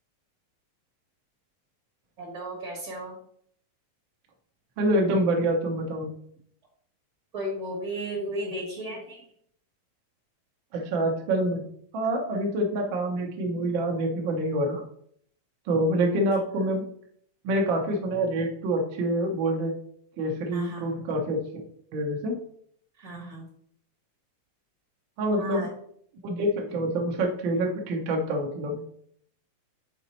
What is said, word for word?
Hello, कैसे हो? Hello, एकदम बढ़िया। तुम बताओ। कोई मूवी वूवी देखी है नहीं? अच्छा, आजकल हाँ, अभी तो इतना काम है कि मूवी यहाँ देखने को नहीं हो रहा। तो लेकिन आपको मैं मैंने काफ़ी सुना है, रेड टू अच्छी है बोल रहे हैं। हाँ केसरी हाँ। टू भी काफ़ी अच्छी है वैसे। हाँ हाँ। हाँ मतलब हाँ। वो देख सकते हो, मतलब उसका ट्रेलर भी ठीक ठाक था मतलब।